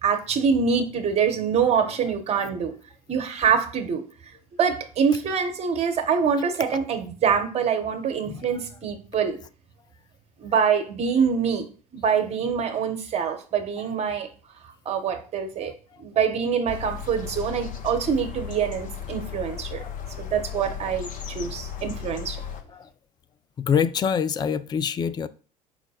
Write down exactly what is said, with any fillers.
actually need to do. There's no option you can't do. You have to do. But influencing is, I want to set an example. I want to influence people by being me, by being my own self, by being my, uh, what they'll say, by being in my comfort zone. I also need to be an ins- influencer. So that's what I choose, influencer. Great choice. I appreciate your